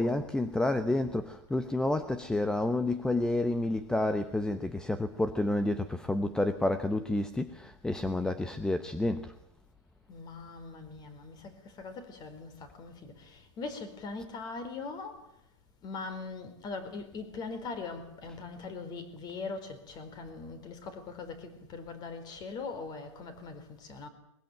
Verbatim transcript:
anche entrare dentro. L'ultima volta c'era uno di quegli aerei militari presente che si apre il portellone dietro per far buttare i paracadutisti e siamo andati a sederci dentro. Mamma mia, ma mi sa che questa cosa piacerebbe un sacco a mio figlio. Invece il planetario, ma allora il, il planetario è un, è un planetario ve- vero, cioè c'è un, can- un telescopio, qualcosa che, per guardare il cielo, o è come che funziona?